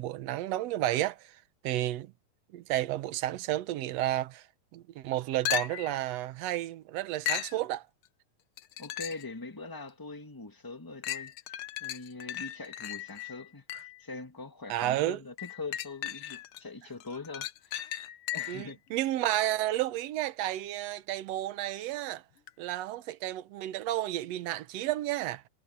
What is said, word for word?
Buổi nắng nóng như vậy á, thì chạy vào buổi sáng sớm tôi nghĩ là một lựa chọn rất là hay, rất là sáng suốt ạ. Ok, để mấy bữa nào tôi ngủ sớm rồi tôi, tôi đi chạy thử buổi sáng sớm này, xem có khỏe À, khoắn hơn ừ. và thích hơn so với việc chạy chiều tối không. Ừ. Nhưng mà lưu ý nha, chạy chạy bộ này á là không thể chạy một mình được đâu, dễ bị nạn chí lắm nha.